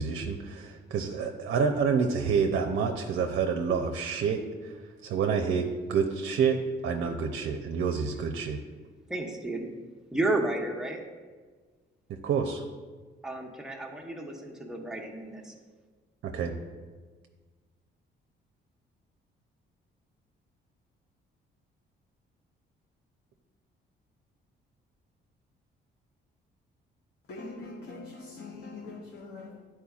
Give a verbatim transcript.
musician, because I don't I don't need to hear that much, because I've heard a lot of shit. So when I hear good shit, I know good shit, and yours is good shit. Thanks, dude. You're a writer, right? Of course. Um, can I? I want you to listen to the writing in this. Okay.